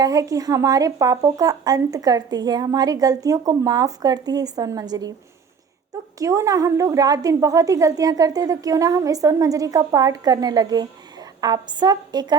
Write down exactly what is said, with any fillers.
है कि हमारे पापों का अंत करती है, हमारी गलतियों को माफ़ करती है स्तवन मंजरी। तो क्यों ना हम लोग रात दिन बहुत ही गलतियां करते हैं, तो क्यों ना हम स्तवन मंजरी का पाठ करने लगे। आप सब एक